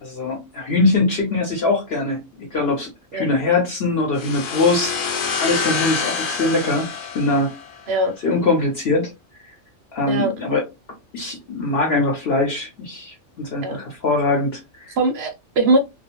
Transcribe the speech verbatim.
Also ja, Hühnchen Chicken esse ich auch gerne. Egal ob es Ja, Hühnerherzen oder Hühnerbrust. Alles vom Huhn ist auch extrem lecker. Ich bin da ja, sehr unkompliziert. Ähm, ja, aber ich mag einfach Fleisch. Ich finde es einfach ja. hervorragend. Vom, äh, ich muss